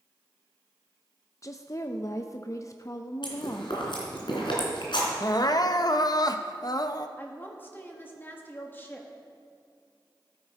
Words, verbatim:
Just there lies the greatest problem of all. I won't stay in this nasty old ship.